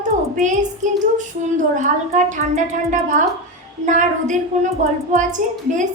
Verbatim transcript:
তো বেশ কিন্তু সুন্দর, হালকা ঠান্ডা ঠান্ডা ভাব, না রোদের কোনো গল্প আছে, বেশ